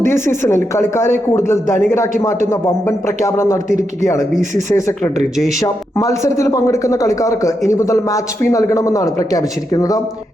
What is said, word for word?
പുതിയ സീസണിൽ കളിക്കാരെ കൂടുതൽ ധനികരാക്കി മാറ്റുന്ന വമ്പൻ പ്രഖ്യാപനം നടത്തിയിരിക്കുകയാണ് B C C I secretary ജയ്ഷാം. മത്സരത്തിൽ പങ്കെടുക്കുന്ന കളിക്കാർക്ക് ഇനി മുതൽ മാച്ച് ഫീ നൽകണമെന്നാണ് പ്രഖ്യാപിച്ചിരിക്കുന്നത്.